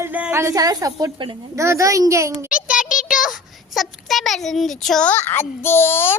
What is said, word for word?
அந்த சேனலை சப்போர்ட் பண்ணுங்க. தோ தோ இங்க இங்க முப்பத்தி ரெண்டு சப்ஸ்கிரைபர்ஸ் இருந்துச்சோ அதே